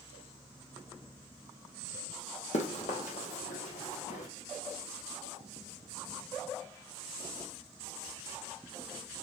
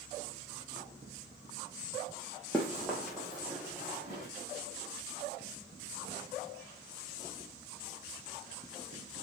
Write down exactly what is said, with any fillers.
(no speech)